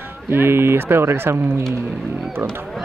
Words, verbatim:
y espero regresar muy pronto.